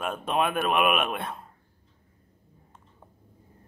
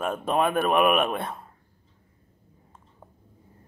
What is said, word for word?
তোমাদের ভালো লাগবে।